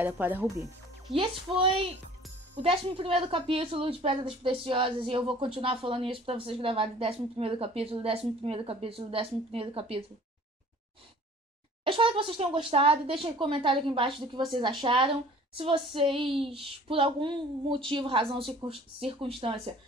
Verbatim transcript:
para Rubi. E esse foi o décimo primeiro capítulo de Pérolas Preciosas, e eu vou continuar falando isso pra vocês gravarem décimo primeiro capítulo, décimo primeiro capítulo, décimo primeiro capítulo. Eu espero que vocês tenham gostado, deixem um comentário aqui embaixo do que vocês acharam. Se vocês, por algum motivo, razão, circunstância,